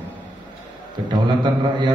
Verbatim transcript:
Kedaulatan rakyat